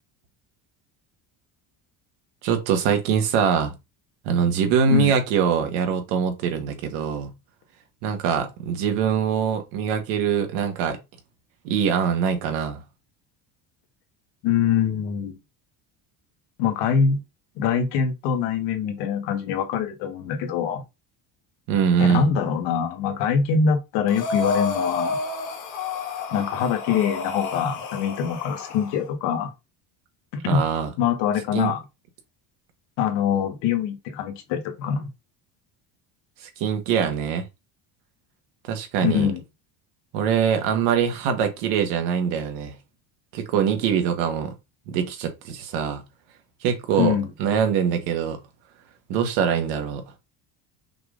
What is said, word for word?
ちょっと最近さ、あの、自分うん。磨きをやろうと思ってるんだけど、なんか、自分を磨ける、なんか、いい案ないかな？うーん。まあ、外、外見と内面みたいな感じに分かれると思うんだけど、うんえ、うん。なんだろうな。まあ、外見だったらよく言われるのは、なんか肌綺麗な方が多分いいと思うからスキンケアとか、ああ、まあ、あとあれスキン、かな。あの、美容院行って髪切ったりとかかな。スキンケアね。確かに、うん。俺、あんまり肌綺麗じゃないんだよね。結構ニキビとかもできちゃっててさ、結構うん。悩んでんだけど、どうしたらいいんだろ